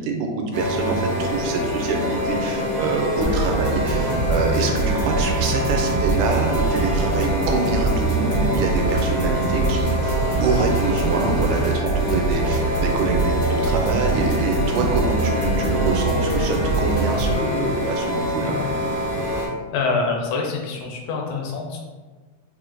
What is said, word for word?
Et beaucoup de personnes en fait trouvent cette sociabilité euh, au travail. Euh, Est-ce que tu crois que sur cet aspect-là, le télétravail convient à tout le monde? Il y a des personnalités qui auraient besoin voilà, d'être entourées des, des collègues de travail. Et, et toi, comment tu, tu le ressens? Est-ce que ça te convient à ce, à ce niveau-là? Euh, alors c'est vrai que c'est une question super intéressante.